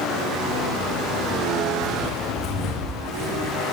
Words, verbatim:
(no speech)